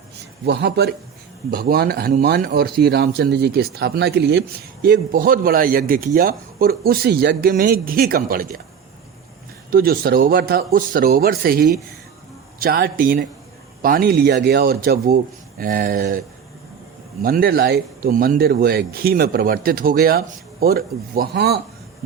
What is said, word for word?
वहाँ पर भगवान हनुमान और श्री रामचंद्र जी की स्थापना के लिए एक बहुत बड़ा यज्ञ किया और उस यज्ञ में घी कम पड़ गया। तो जो सरोवर था उस सरोवर से ही चार टीन पानी लिया गया और जब वो ए, मंदिर लाए तो मंदिर वो घी में परिवर्तित हो गया और वहाँ